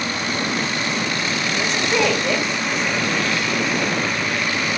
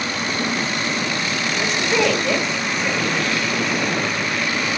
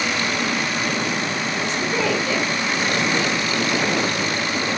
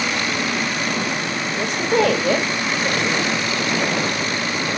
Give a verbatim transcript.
Non si vede?